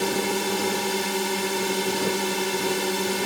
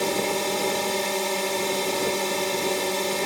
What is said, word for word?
(no speech)